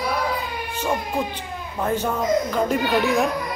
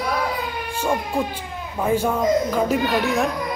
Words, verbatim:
सब कुछ। भाई साहब गाड़ी भी खड़ी इधर।